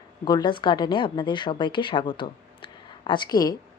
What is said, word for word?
গোল্ডাস গার্ডেনে আপনাদের সবাইকে স্বাগত। আজকে